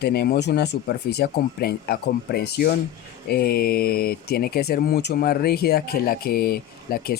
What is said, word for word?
tenemos una superficie a, compre a compresión, eh, tiene que ser mucho más rígida que la que, la que